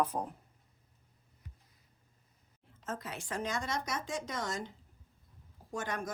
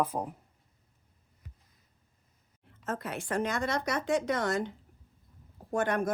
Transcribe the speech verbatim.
awful. Okay, so now that I've got that done, what I'm going